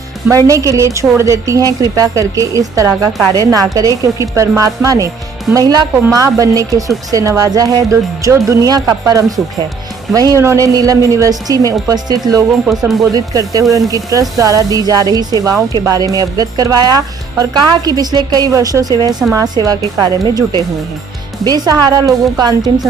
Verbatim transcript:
मरने के लिए छोड़ देती हैं। कृपया करके इस तरह का कार्य ना करें, क्योंकि परमात्मा ने महिला को माँ बनने के सुख से नवाजा है, जो दुनिया का परम सुख है। वहीं उन्होंने नीलम यूनिवर्सिटी में उपस्थित लोगों को संबोधित करते हुए उनकी ट्रस्ट द्वारा दी जा रही सेवाओं के बारे में अवगत करवाया और कहा कि पिछले कई वर्षों से वह समाज सेवा के कार्य में जुटे हुए हैं। बेसहारा लोगों का अंतिम